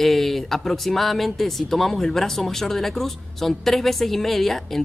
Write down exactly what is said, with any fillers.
eh, aproximadamente, si tomamos el brazo mayor de la cruz, son tres veces y media en